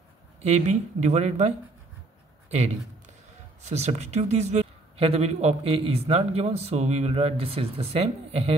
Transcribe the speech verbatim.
A B divided by A D. So substitute these values. Here the value of A is not given, so we will write this is the same. Here